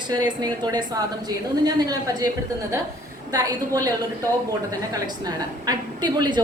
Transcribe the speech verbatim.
സ്നേഹത്തോടെ സ്വാഗതം ചെയ്യുന്നു. ഇന്ന് ഞാൻ നിങ്ങളെ പരിചയപ്പെടുത്തുന്നത് ഇതുപോലെയുള്ള ഒരു ടോപ്പ് ബോട്ടത്തിന്റെ കളക്ഷൻ ആണ്. അടിപൊളി